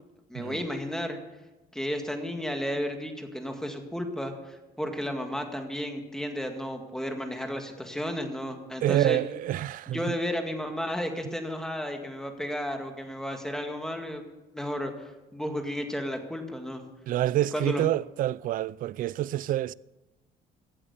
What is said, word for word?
Me voy a Mm, imaginar que esta niña le debe haber dicho que no fue su culpa porque la mamá también tiende a no poder manejar las situaciones, ¿no? Entonces, eh, yo de ver a mi mamá de que esté enojada y que me va a pegar o que me va a hacer algo malo, yo mejor busco a quien echarle la culpa, ¿no? Lo has Cuando los... descrito tal cual, porque esto se,